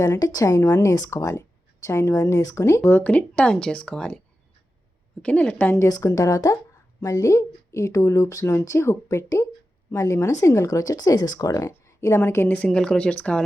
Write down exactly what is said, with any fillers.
అంటే chain one వేసుకోవాలి. Chain one వేసుకొని వర్క్ని టర్న్ చేసుకోవాలి. ఓకేనా, ఇలా టర్న్ చేసుకున్న తర్వాత మళ్ళీ ఈ టూ లూప్స్లోంచి హుక్ పెట్టి మళ్ళీ మనం సింగిల్ క్రోచెట్స్ వేసేసుకోవడమే. ఇలా మనకి ఎన్ని సింగిల్ క్రోచెట్స్ కావాలి